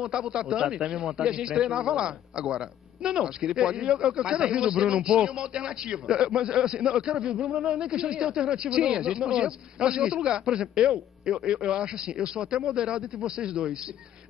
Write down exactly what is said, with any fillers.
montava o tatame, o tatame montava e a gente treinava lá. Agora, não, não, acho que ele pode... Eu, eu, eu quero ouvir do Bruno um pouco. Uma alternativa. Mas, assim, não, eu quero ouvir do Bruno, não, nem questão de ter alternativa, Sim, não. a gente não, podia não, fazer em outro lugar. Por exemplo, eu, eu, eu, eu acho assim, eu sou até moderado entre vocês dois.